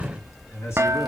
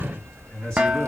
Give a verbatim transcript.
Merci beaucoup.